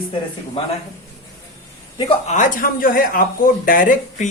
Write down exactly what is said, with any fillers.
इस तरह से घुमाना है। देखो आज हम जो है आपको डायरेक्ट